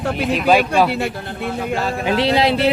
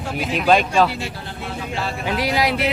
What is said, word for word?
E-bike, no? Hindi na, hindi